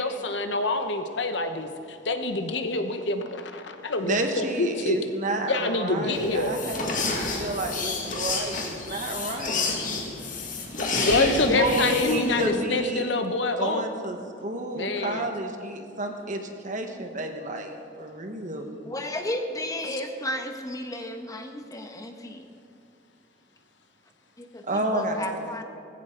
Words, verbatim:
your son, no, I don't need to play like this. They need to get here with them. I don't that shit is not y'all need right. to get here. I feel like it's not right. It took everything you got to snatch the little boy going to school, man. College, get some education, baby, like for real. Well, he did explain to me last night. He said, Auntie, he could oh, okay.